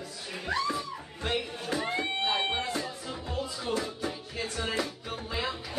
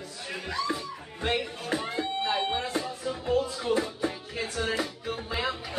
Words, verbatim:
Late one night when I saw some old school kids underneath the lamp.